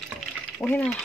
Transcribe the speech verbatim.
وهنا